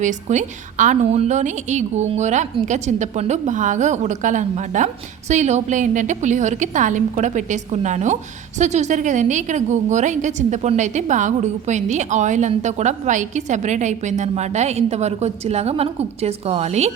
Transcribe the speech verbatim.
వేసుకుని ఆ నూనెలోని ఈ గోంగూర ఇంకా చింతపండు బాగా ఉడకాలన్నమాట. సో ఈ లోపల ఏంటంటే పులిహోరకి తాలింపు కూడా పెట్టేసుకున్నాను. సో చూసారు కదండి, ఇక్కడ గోంగూర ఇంకా చింతపండు అయితే బాగా ఉడికిపోయింది. ఆయిల్ అంతా కూడా పైకి సెపరేట్ అయిపోయింది అనమాట. ఇంతవరకు వచ్చేలాగా మనం కుక్ చేసుకోవాలి.